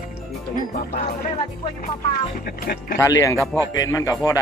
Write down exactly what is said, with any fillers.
นี่ก็อยู่เปล่าๆถ้าเลี้ยงถ้าพ่อเป็นมันกับพ่อ